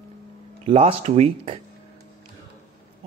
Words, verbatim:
Last week